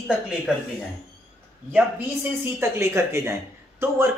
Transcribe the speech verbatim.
तक लेकर के जाएं या बी से सी तक लेकर के जाएं तो वर्क